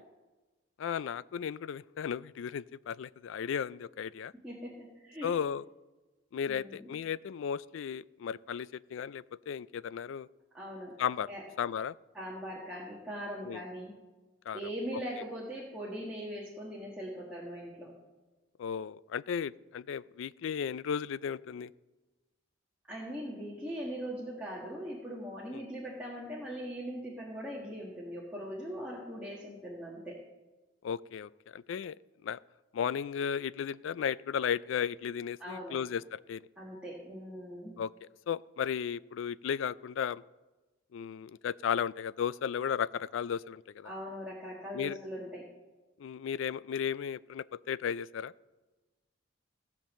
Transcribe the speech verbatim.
ఆ! నాకు నేను కూడా విన్నాను వీటి గురించి పర్లేదు ఐడియా ఉంది ఒక ఐడియా. సో, మీరైతే హ్మ్. మీరైతే మోస్ట్‌లీ మరి పల్లి చట్నీ గాని లేకపోతే ఇంకేదన్నారు? సాంబార్. యాహ్! సాంబారా? సాంబార్ కానీ, కారం హ్మ్. కానీ, కారం. ఏమీ ఓకే. లేకపోతే పొడి, నెయ్యి వేసుకొని తినేసెళ్ళిపోతారు మా ఇంట్లో. ఓహ్! అంటే, అంటే వీక్లీ ఎన్ని రోజులు ఇదే ఉంటుంది? ఐ మీన్ వీక్లీ ఎన్ని రోజులు కాదు. ఇప్పుడు మార్నింగ్ హ్మ్. ఇడ్లీ పెట్టామంటే మళ్ళీ ఈవినింగ్ టిఫిన్ గూడా ఇడ్లీ ఉంటుంది. ఒక్క రోజు ఆర్ రెండు డేస్ ఉంటుందంతే. ఓకే. ఓకే. అంటే న మార్నింగ్ ఇడ్లీ తింటారు. నైట్ కూడా లైట్‌గా ఇడ్లీ తినేసి అవును. క్లోజ్ చేస్తారు డేని. అంతే. హ్మ్. ఓకే. సో, మరి ఇప్పుడు ఇడ్లీ కాకుండా హ్మ్. ఇంకా చాలా ఉంటాయి కదా! దోసల్లో కూడా రకరకాల దోసలుంటాయి కదా! అవును. రకరకాల మీరు దోసలుంటాయి. హ్మ్. మీరేమి మీరేమి ఎప్పుడైనా కొత్తవి ట్రై చేసారా?